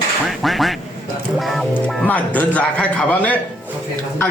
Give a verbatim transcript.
মা ধর যা খায় খাবা নে